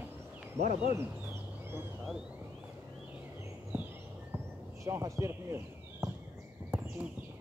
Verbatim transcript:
Bora, bora. Chão rasteiro primeiro.